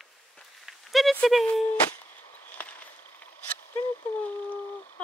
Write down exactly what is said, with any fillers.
찌릿찌릿. 찌릿찌릿.